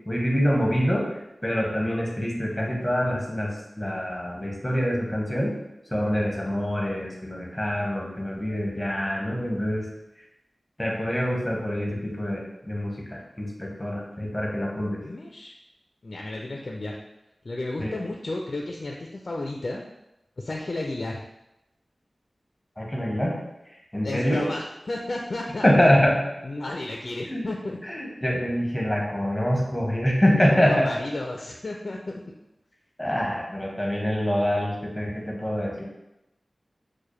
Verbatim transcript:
muy vivido, movido, pero también es triste. Casi toda las, las, la, la historia de su canción son de desamores, que lo dejaron, que me olviden ya, ¿no? Entonces, te podría gustar por ahí ese tipo de, de música, Inspectora, ahí para que la apuntes. Mish. Ya, me lo tienes que enviar. Lo que me gusta sí. mucho, creo que es mi artista favorita, es Ángel Aguilar. ¿Ángel Aguilar? ¿En serio? Es broma. Nadie la quiere. Ya te dije, la conozco. Maridos. Ah, pero también el Nodal, ¿qué te, qué te puedo decir?